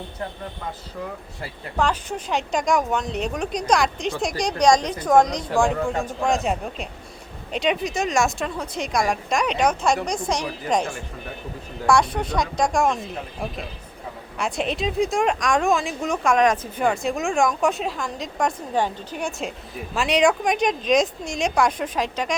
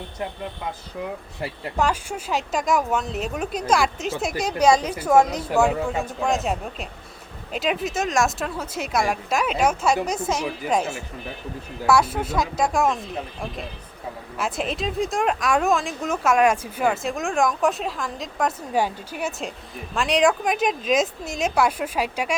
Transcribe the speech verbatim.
হচ্ছে আপনার পাঁচশো ষাট টাকা পাঁচশো ষাট টাকা ওয়ানলি। এগুলো কিন্তু আটত্রিশ থেকে বিয়াল্লিশ চুয়াল্লিশ বডি পর্যন্ত পরা যাবে। ওকে, এটার ভিতর লাস্ট ওয়ান হচ্ছে এই কালারটা, এটাও থাকবে সেম প্রাইস পাঁচশো ষাট টাকা অনলি। ওকে, আচ্ছা এটার ভিতর আরও অনেকগুলো কালার আছে ভিউয়ার্স, এগুলো রং কষের হান্ড্রেড পার্সেন্ট গ্যারান্টি, ঠিক আছে। মানে এরকম একটা ড্রেস নিলে পাঁচশো ষাট টাকা